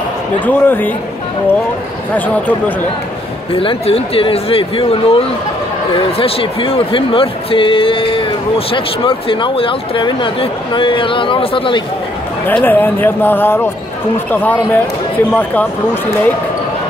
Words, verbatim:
Við klúruðum því og þess vegna töpuðu þessu leik. Þið lendið undir eins og segi fjögur núll. Þessi fjögur fimm mörk og sex mörk, þið náðu aldrei að vinna þetta upp eða nánast allan leik. Nei, nei, en hérna það er oft kunst að fara með fimm marka plús í leik.